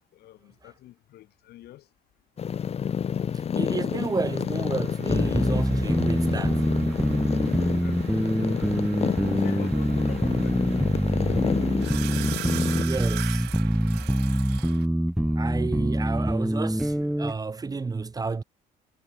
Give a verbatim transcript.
Um, starting great. And yours? It- It's been well. It's been well. Today is off to a great start. Okay, that's good. Same on my same on my end. Yes, I I, I was just uh, feeling nostalgia